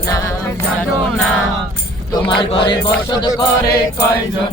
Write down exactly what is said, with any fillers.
নাম জানো না, তোমার ঘরে বসত করে কয়জন।